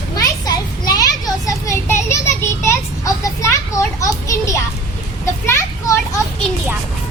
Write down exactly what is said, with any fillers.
Myself, Laya Joseph, will tell you the details of the Flag Code of India. The Flag Code of India.